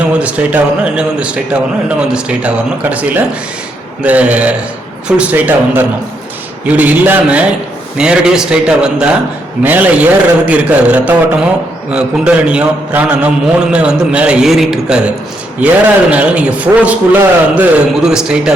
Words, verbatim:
இன்னும் கொஞ்சம் ஸ்ட்ரைட்டாக வரணும், இன்னும் கொஞ்சம் ஸ்ட்ரைட்டாக வரணும், இன்னும் கொஞ்சம் ஸ்ட்ரைட்டாக வரணும். கடைசியில் இந்த ஃபுல் ஸ்ட்ரைட்டாக வந்துடணும். இப்படி இல்லாமல் நேரடியாக ஸ்ட்ரைட்டாக வந்தால் மேலே ஏறுறதுக்கு இருக்காது. ரத்த ஓட்டமோ குண்டலினியோ பிராணனோ மூணுமே வந்து மேலே ஏறிட்டு இருக்காது. ஏறாதனால நீங்கள் ஃபோர்ஸ்ஃபுல்லாக வந்து முதுகு ஸ்ட்ரைட்டாக